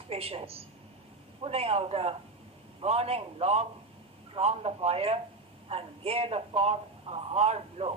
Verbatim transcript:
patience. Putting out a burning log round the fire and gave the pot a hard blow.